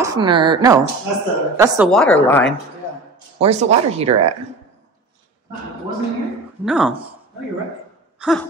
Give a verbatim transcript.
Softener, no, that's the, that's the water line. Yeah. Where's the water heater at? Huh, it wasn't here? No. No, you're right. Huh.